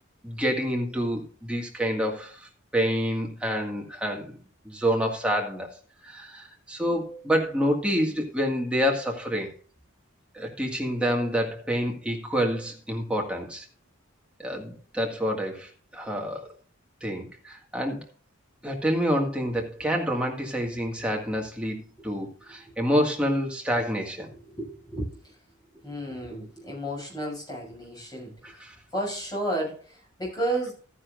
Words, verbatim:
getting into these kind of pain and and zone of sadness. So but noticed when they are suffering, uh, teaching them that pain equals importance. uh, that's what I f- uh, think. And uh, tell me one thing, that can romanticizing sadness lead to emotional stagnation? Hmm, emotional stagnation. For sure, because